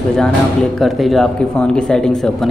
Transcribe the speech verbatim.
तो जाना क्लिक करते ही जो आपकी फ़ोन की सेटिंग्स ओपन